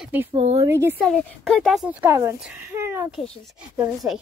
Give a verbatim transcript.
Before we get started, click that subscribe button, turn on notifications. Go to say